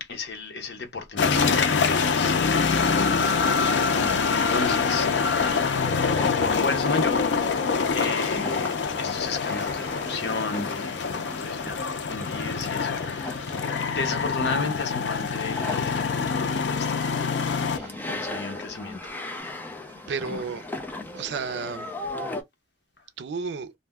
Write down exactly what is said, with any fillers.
es el, es el deporte más entonces, fuerza mayor, eh, estos escándalos de corrupción, mentiras y eso, desafortunadamente hacen parte de la eso hay un crecimiento. Pero, o sea, tú